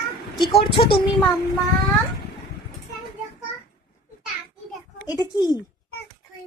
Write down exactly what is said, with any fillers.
কি করছো তুমি মাম্মা? এটা কি?